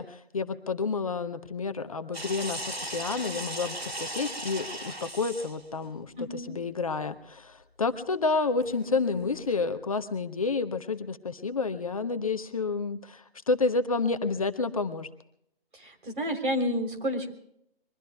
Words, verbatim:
Я вот подумала, например, об игре на фортепиано. Я могла бы просто сесть и успокоиться, вот там что-то Мгм. себе играя. Так что да, очень ценные мысли, классные идеи. Большое тебе спасибо. Я надеюсь, м, что-то из этого мне обязательно поможет. Ты знаешь, я ни нисколечко